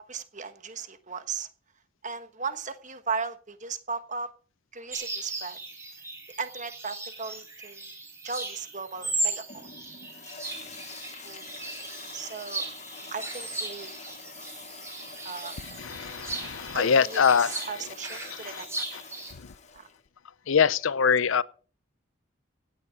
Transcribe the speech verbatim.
crispy and juicy it was. And once a few viral videos pop up, curiosity spread. The internet practically became Jollibee's global megaphone. So I think we uh, Uh, yes, uh, concludes our session to the next. yes, don't worry. Uh,